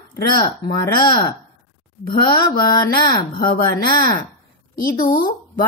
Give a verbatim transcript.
ರ ಮರ, ಭವನ ಭವನ. ಇದು